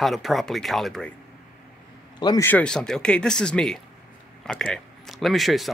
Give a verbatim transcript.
how to properly calibrate. Let me show you something. Okay, this is me. Okay, let me show you something.